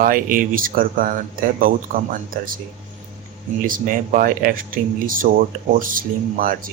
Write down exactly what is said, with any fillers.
Bye ए whisker का अर्थ है बहुत कम अंतर से। इंग्लिश में बाय एक्सट्रीमली शॉर्ट और स्लिम मार्जिन।